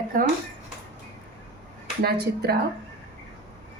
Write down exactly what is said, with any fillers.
வணக்கம், நான் சித்ரா.